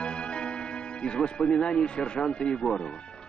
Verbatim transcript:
Из воспоминаний сержанта Егорова.